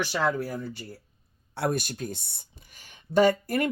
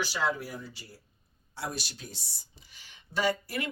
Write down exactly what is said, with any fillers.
shadowy energy. I wish you peace. But anyway.